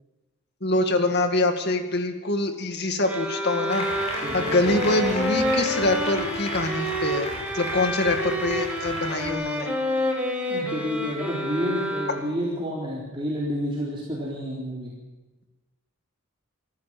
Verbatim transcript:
लो चलो मैं अभी आपसे एक बिल्कुल इजी सा पूछता हूँ ना, गली बॉय मूवी किस रैपर की कहानी पे है, मतलब कौन से रैपर पे बनाई है उन्होंने? रियल कौन है, रियल इंडिविजुअल जिस पे बनी है मूवी?